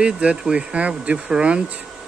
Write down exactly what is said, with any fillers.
That we have different